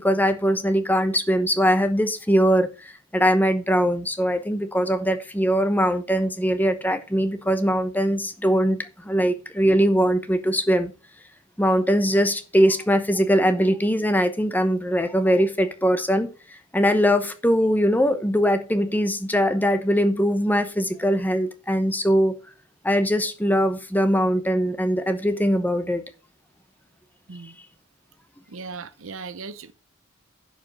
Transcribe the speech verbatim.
because I personally can't swim. So I have this fear that I might drown. So I think because of that fear, mountains really attract me because mountains don't like really want me to swim. Mountains just taste my physical abilities, and I think I'm like a very fit person. And I love to, you know, do activities that, that will improve my physical health. And so I just love the mountain and everything about it. Yeah, yeah, I get you.